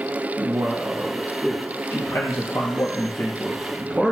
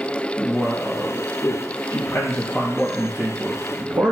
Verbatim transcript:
Well, it depends upon what you think was important.